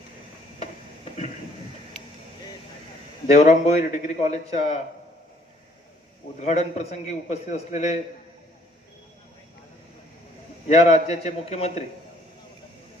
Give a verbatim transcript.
Devram Bhoir degree कॉलेजच्या उद्घाटन प्रसंगी उपस्थित असलेले या राज्याचे मुख्यमंत्री